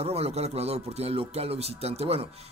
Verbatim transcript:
Arroba local acumulador, oportunidad local o visitante. Bueno,